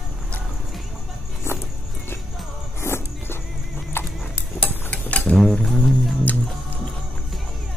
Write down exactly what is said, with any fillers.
Mm-hmm.